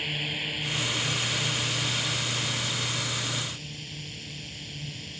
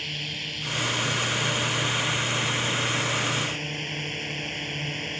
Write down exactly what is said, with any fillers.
(no speech)